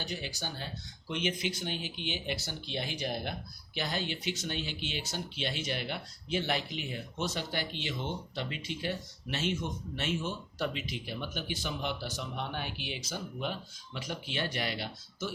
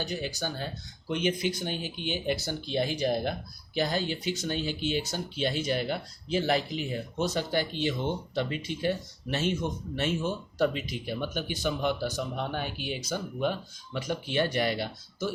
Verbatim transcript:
जो एक्शन है कोई ये फिक्स नहीं है कि ये एक्शन किया ही जाएगा। क्या है, ये फिक्स नहीं है कि ये एक्शन किया ही जाएगा, ये लाइकली है। हो सकता है कि ये हो तब भी ठीक है, नहीं हो नहीं हो तब भी ठीक है। मतलब कि संभवतः संभावना है कि ये एक्शन हुआ मतलब किया जाएगा। तो